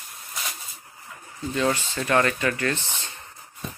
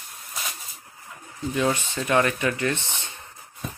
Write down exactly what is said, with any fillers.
Viewers, এটা আরেকটা dress.